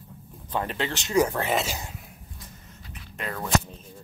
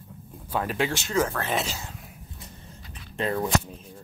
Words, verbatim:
find a bigger screwdriver head. Bear with me here.